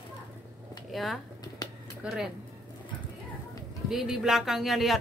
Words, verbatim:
Ya, keren. Di di belakangnya lihat